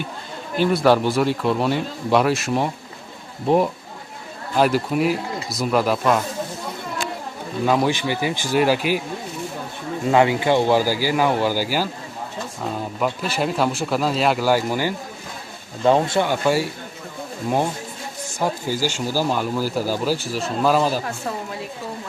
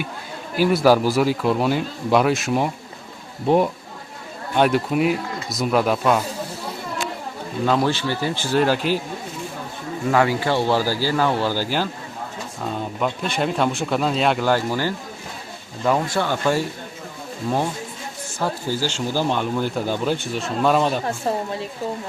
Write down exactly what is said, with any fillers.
امروز در بازار کاروان برای شما با ایدکونی زمردپا نمایش میتیم چیزایی را که نوینکه آوردگی نه آوردگیان با پیش همین تماشا کردن یک لایک مونین دوامش اپای ما صد فیصد شما دا معلومات درباره چیزاشون. مرحبا. السلام علیکم.